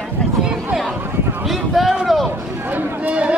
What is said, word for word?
quince euros.